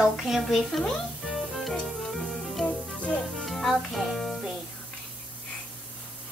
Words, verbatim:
Oh, can you breathe for me? Okay, breathe.